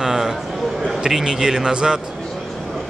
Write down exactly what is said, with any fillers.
Три недели назад